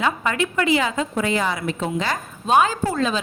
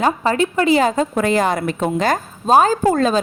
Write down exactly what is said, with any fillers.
படிப்படியாக குறைய ஆரம்பிக்குங்க. வாய்ப்பு உள்ளவர்